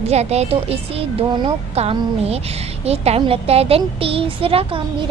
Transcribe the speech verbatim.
जाता है, तो इसी दोनों काम में ये टाइम लगता है। देन तीसरा काम भी